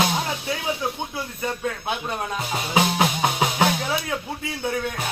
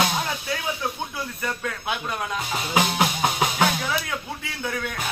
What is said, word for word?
தெய்வத்தை கூட்டு வந்து சேர்ப்பேன், பயப்பட வேணாம். கிளறிய பூட்டியும் தருவேன்.